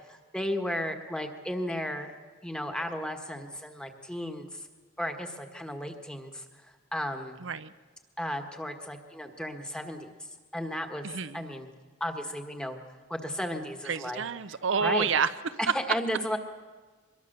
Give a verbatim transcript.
they were, like, in their, you know, adolescence and, like, teens, or I guess, like, kinda late teens, um, Right. uh, towards, like, you know, during the seventies, and that was Mhm. I mean, obviously, we know what the seventies is Crazy like, times. Oh, right? yeah. And it's li